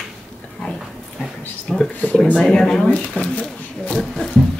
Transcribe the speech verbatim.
Hi. My precious little. We might have a wish come true.